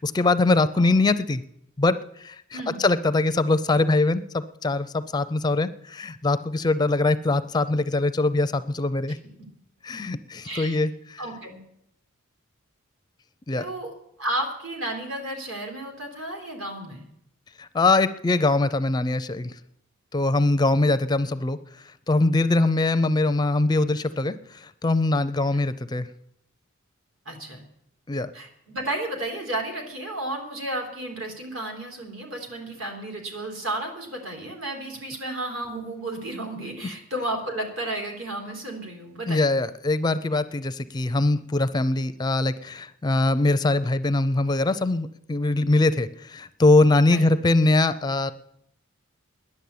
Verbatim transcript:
उसके बाद हमें रात को नींद नहीं आती थी, बट हुँ। अच्छा लगता था कि सब लोग सारे भाई-बहन सब चार सब साथ में सो रहे हैं। रात को किसी को डर लग रहा है, रात साथ में लेके चले, चलो भैया साथ में चलो मेरे। तो ये ओके। या तो आपकी नानी का घर शहर में होता था या गाँव में? अ, एक ये गाँव में था मेरी नानी का श तो हम गाँव में जाते थे हम सब लोग। तो हम धीरे-धीरे हम मैं, मम्मी, मम्मा हम भी उधर शिफ्ट हो गए। तो हम नान गाँव में ही रहते थे। अच्छा। या बताइए, बताइए, जारी रखिए और मुझे आपकी इंटरेस्टिंग कहानियाँ सुननी है, बचपन की फैमिली रिचुअल्स सारा कुछ बताइए। मैं बीच-बीच में हाँ, हाँ, हूँ, हूँ बोलती रहूँगी, तो आपको लगता रहेगा कि हाँ, मैं सुन रही हूँ। या बताइए। या एक बार की बात थी जैसे कि हम पूरा फैमिली अ, लाइक अ, मेरे सारे भाई-बहन हम हम वगैरह सब मिल मिले थे। तो नानी के घर राइट। पे नया अ